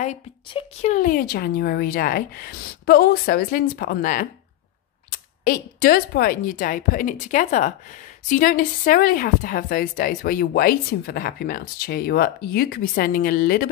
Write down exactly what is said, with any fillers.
particularly a January day. But also, as Lynn's put on there, it does brighten your day putting it together. So you don't necessarily have to have those days where you're waiting for the happy mail to cheer you up. You could be sending a little bit